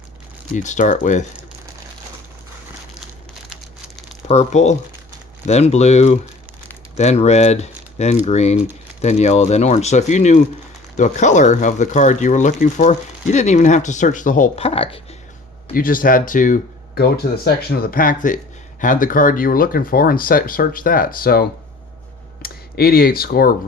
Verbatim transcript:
you'd start with purple, then blue, then red, then green, then yellow, then orange. So if you knew the color of the card you were looking for, you didn't even have to search the whole pack. You just had to go to the section of the pack that had the card you were looking for and set, search that. So eighty-eight score.